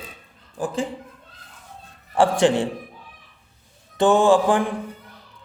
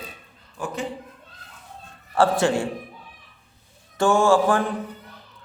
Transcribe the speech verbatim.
okay, अब चलिए तो अपन